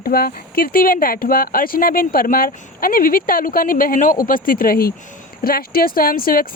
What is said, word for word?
રાઠવા, કીર્તિબેન રાઠવા, અર્ચનાબેન પરમાર અને વિવિધ તાલુકાની બહેનો ઉપસ્થિત રહી. રાષ્ટ્રીય સ્વયંસેવક